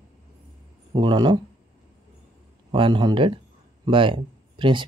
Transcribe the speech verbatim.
गुणन one hundred by principle